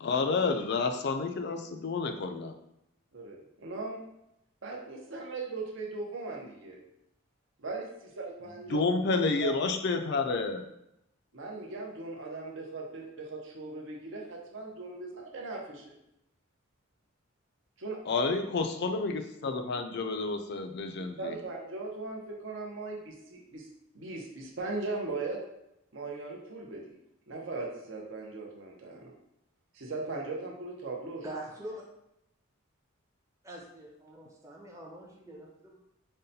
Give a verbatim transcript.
آره رسانه‌ای که دست دومه کلا. آره اونا بد نیستن ولی رتبه دومن دیگه. ولی سیصد و پنجاه دوم پلیراش بهتره. من میگم دون آدم بخواد بخواد شعبه بگیره حتما دون بزن به نفعشه. چون آره این کسخل میگه سیصد و پنجاه بده واسه لژندی. سیصد و پنجاه تومن فکر کنم ماهی بیست بیست و پنج هم باید ماهیانه پول بدی. نه فقط سیصد و پنجاه تومن تنها. سیصد و پنجاه هم پول تابلو. درسو از مستمی همانشی گرفته